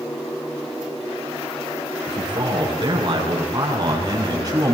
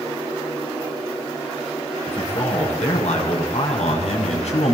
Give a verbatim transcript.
If you fall, they're liable to pile on him and chew him